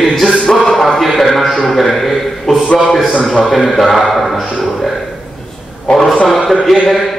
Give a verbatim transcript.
जिस वक्त आप ये करना शुरू करेंगे उस वक्त इस समझौते में दरार पड़ना शुरू हो जाएगी। और उसका मतलब ये है